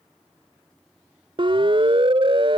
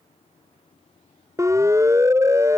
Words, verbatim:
(no speech)